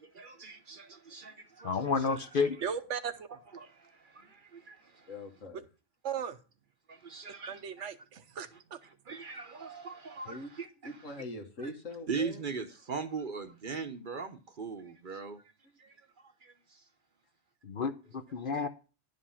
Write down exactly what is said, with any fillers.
I don't want no skate. Yo, bathroom. Yo, what you doing? It's Sunday night. you, you gonna have your face out? These man? Niggas fumble again, bro. I'm cool, bro. What, what you want?